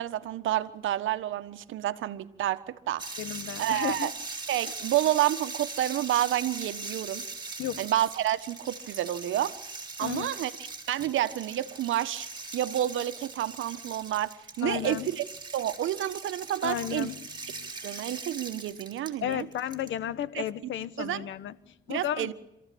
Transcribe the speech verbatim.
zaten dar, darlarla olan ilişkim zaten bitti artık da. Benim de. Ee, şey, bol olan kotlarımı bazen giyebiliyorum. Yok. Hani bazı şeyler için kot güzel oluyor. Ama hani ben de diğer türlü ya kumaş ya bol böyle keten pantolonlar ne epilepsi o. O yüzden bu sene mesela daha çok elbise istiyorum. Elbise giyeyim gezeyim ya. Hani. Evet ben de genelde hep elbise insanıyım yani. Biraz el,